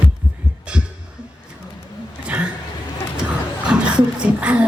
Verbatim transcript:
ความสุขสิบอัน